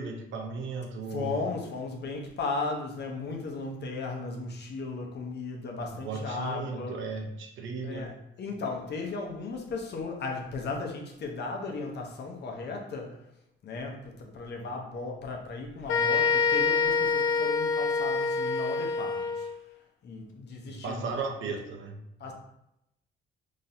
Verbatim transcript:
equipamento? Fomos, fomos bem equipados, né? Muitas lanternas, mochila, comida, bastante água. É, de trilha. É. Então, teve algumas pessoas, apesar da gente ter dado a orientação correta, né, para levar a bola, para ir com uma bota, teve algumas pessoas que foram em calçados não adequados e desistiram. Passaram aperto, né?